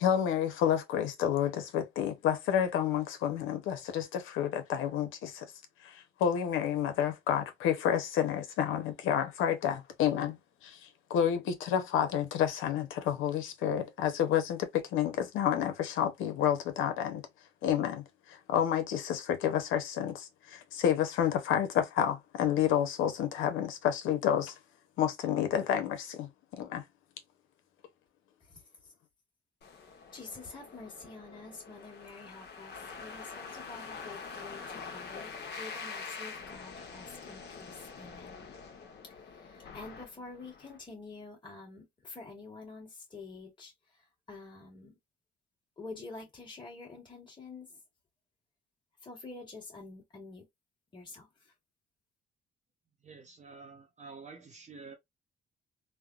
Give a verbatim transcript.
Hail Mary, full of grace, the Lord is with thee. Blessed art thou amongst women, and blessed is the fruit of thy womb, Jesus. Holy Mary, Mother of God, pray for us sinners, now and at the hour of our death. Amen. Glory be to the Father, and to the Son, and to the Holy Spirit, as it was in the beginning, is now, and ever shall be, world without end. Amen. O my Jesus, forgive us our sins, save us from the fires of hell, and lead all souls into heaven, especially those most in need of thy mercy. Amen. Jesus, have mercy on us. Mother Mary, help us. May the souls of all who go through to heaven, through the mercy of God, rest in peace. Amen. And before we continue, um, for anyone on stage, um, would you like to share your intentions? Feel free to just un- unmute yourself. Yes, uh, I would like to share